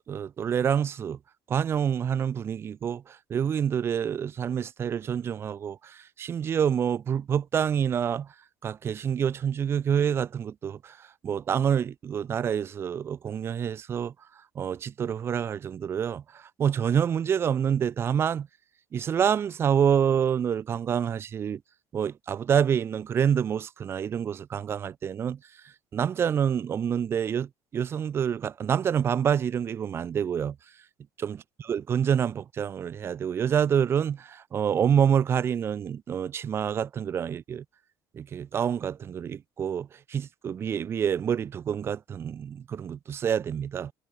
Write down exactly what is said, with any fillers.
어, 톨레랑스 관용하는 분위기고 외국인들의 삶의 스타일을 존중하고 심지어 뭐 불, 법당이나 각 개신교 천주교 교회 같은 것도 뭐 땅을 그 나라에서 공여해서 어, 짓도록 허락할 정도로요. 뭐 전혀 문제가 없는데 다만 이슬람 사원을 관광하실 뭐 아부다비에 있는 그랜드 모스크나 이런 곳을 관광할 때는 남자는 없는데 여, 여성들 남자는 반바지 이런 거 입으면 안 되고요. 좀 건전한 복장을 해야 되고 여자들은 어, 온몸을 가리는 어, 치마 같은 거랑 이렇게 이렇게 가운 같은 걸 입고 히, 그 위에 위에 머리 두건 같은 그런 것도 써야 됩니다.